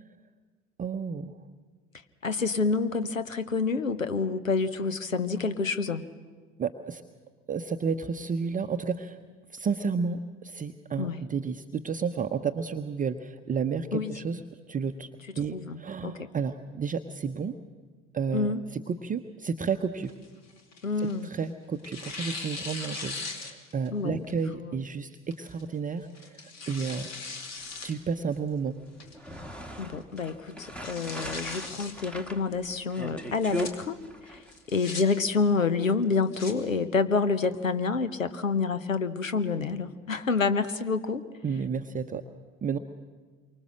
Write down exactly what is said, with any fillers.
Oh! Ah, c'est ce nom comme ça très connu ou pas ou pas du tout? Parce que ça me dit quelque chose. Bah, ç ça doit être celui-là. En tout cas, sincèrement, c'est un Ouais. délice. De toute façon, enfin, en tapant sur Google, la mer quelque Oui, chose, tu le tr tu et trouves? OK. alors déjà, c'est bon, heu, Mmh. c'est copieux, c'est très copieux. C'est Mmh. très copieux. Franchement, je suis une grande mangeuse. Heu, Ouais. l'accueil est juste extraordinaire et heu, tu passes un bon moment. Bon, bah, écoute, heu, je prends tes recommandations, heu, à la lettre et direction, heu, Lyon bientôt et d'abord le vietnamien et puis après on ira faire le bouchon lyonnais alors. Bah, merci beaucoup. Mais merci à toi. Maintenant